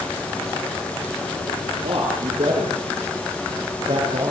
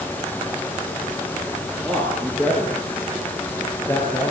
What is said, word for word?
Wow, incredible. That's awesome.